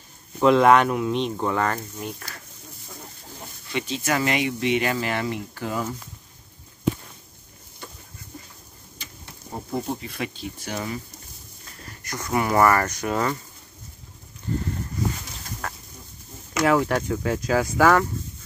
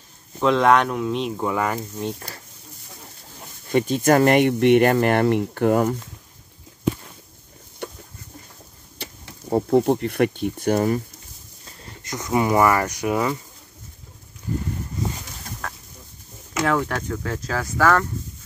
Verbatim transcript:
Golanul mic, golan mic. Fetița mea, iubirea mea mică. O pupă pe fetiță. Și frumoasă. Ia uitați-o pe aceasta.